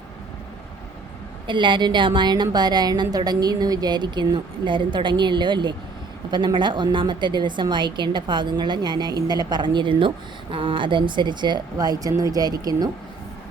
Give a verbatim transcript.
എല്ലാവരും രാമായണം പാരായണം തുടങ്ങി എന്ന് വിചാരിക്കുന്നു. എല്ലാവരും തുടങ്ങിയല്ലോ അല്ലേ? അപ്പം നമ്മൾ ഒന്നാമത്തെ ദിവസം വായിക്കേണ്ട ഭാഗങ്ങൾ ഞാൻ ഇന്നലെ പറഞ്ഞിരുന്നു, അതനുസരിച്ച് വായിച്ചെന്ന് വിചാരിക്കുന്നു.